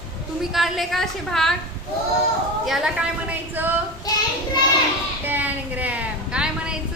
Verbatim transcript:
तुम्ही काढले का असे भाग? याला काय म्हणायचं? टॅनग्रॅम. काय म्हणायचं?